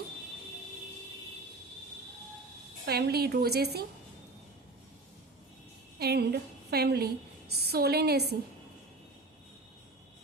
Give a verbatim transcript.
family Rosaceae and family Solanaceae.